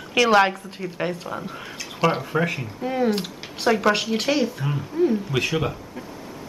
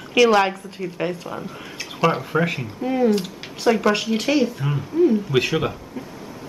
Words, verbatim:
He likes the toothpaste one. It's quite refreshing. Mm. It's like brushing your teeth. Mm. Mm. With sugar.